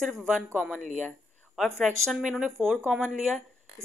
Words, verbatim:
सिर्फ one common लिया है, और फ्रैक्शन में इन्होंने फोर कॉमन लिया है,